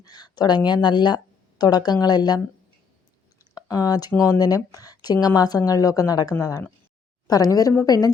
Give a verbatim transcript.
തുടങ്ങിയ നല്ല തുടക്കങ്ങളെല്ലാം ചിങ്ങം ഒന്നിനും ചിങ്ങമാസങ്ങളിലുമൊക്കെ നടക്കുന്നതാണ്. പറഞ്ഞു വരുമ്പോൾ പെണ്ണും